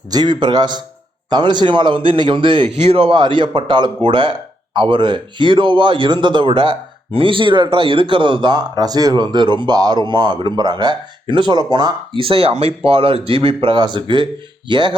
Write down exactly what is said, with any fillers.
GV Prakash Tamil சினிமாவில் வந்து இன்றைக்கி வந்து ஹீரோவாக அறியப்பட்டாலும் கூட அவர் ஹீரோவாக இருந்ததை விட மியூசிக் டைரக்டராக இருக்கிறது தான் ரசிகர்கள் வந்து ரொம்ப ஆர்வமாக விரும்புகிறாங்க. இன்னும் சொல்லப்போனால் இசை அமைப்பாளர் ஜிவி பிரகாஷுக்கு ஏக